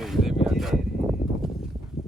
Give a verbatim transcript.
ఇదే మీ